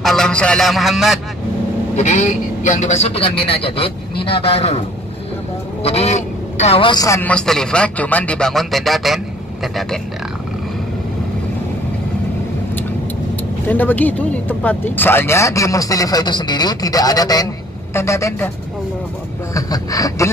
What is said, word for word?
Allahumma shalli ala Muhammad. Jadi yang dimaksud dengan Mina Jadid, Mina baru. Jadi kawasan Musdalifah cuman dibangun tenda-ten, tenda-tenda. Tenda begitu ditempati. Soalnya di Musdalifah itu sendiri tidak ada ten, tenda-tenda. Allahu Akbar.